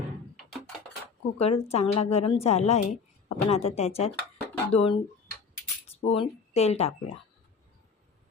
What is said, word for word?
Cooker चांगला गरम झाला आहे. आपण आता त्याच्यात दोन स्पून तेल टाकूया.